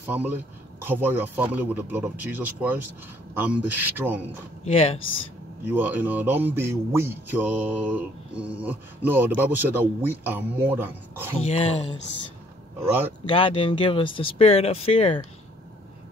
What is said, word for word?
family. Cover your family with the blood of Jesus Christ and be strong. Yes. You are, you know, don't be weak. Or, no, the Bible said that we are more than conquerors. Yes. All right? God didn't give us the spirit of fear.